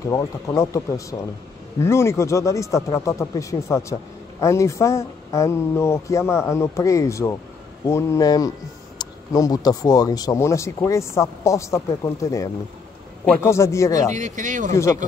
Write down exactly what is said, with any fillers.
che volta con otto persone. L'unico giornalista ha trattato a pesci in faccia. Anni fa hanno, chiama, hanno preso un, um, non butta fuori, insomma, una sicurezza apposta per contenermi. Qualcosa di reale.